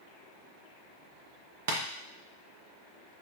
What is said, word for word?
(no speech)